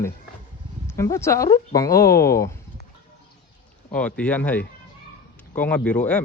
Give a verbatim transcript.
นี่kan baca aruf bang oh oh tihan hai ko nga biro em